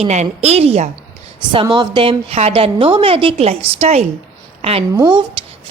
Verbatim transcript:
in an area. Some of them had a nomadic lifestyle and moved